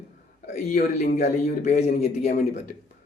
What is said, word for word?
ഈ ഒരു ലിങ്ക് അല്ലെങ്കിൽ ഈ ഒരു പേജ് എനിക്ക് എത്തിക്കാൻ വേണ്ടി പറ്റും.